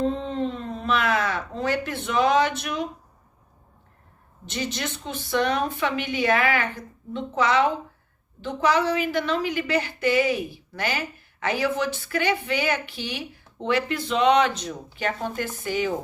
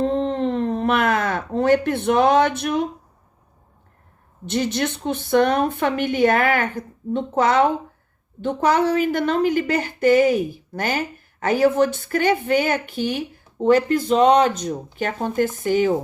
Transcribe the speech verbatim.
uma, um episódio de discussão familiar no qual, do qual eu ainda não me libertei, né? Aí eu vou descrever aqui o episódio que aconteceu.